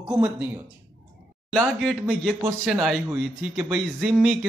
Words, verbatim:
हुकूमत नहीं होती। लॉ गेट में ये क्वेश्चन आई हुई थी कि भाई जिम्मी